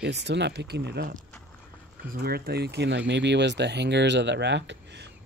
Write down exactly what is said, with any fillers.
It's still not picking it up. It's weird thinking like maybe it was the hangers of the rack,